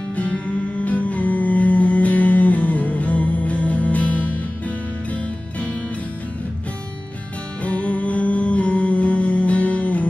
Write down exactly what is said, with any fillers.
(no speech)